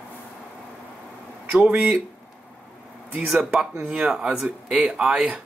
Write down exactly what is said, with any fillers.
Jovi, dieser Button hier, also A I